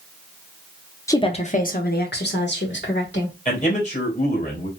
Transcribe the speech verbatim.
She bent her face over the exercise she was correcting. An immature Ulleran with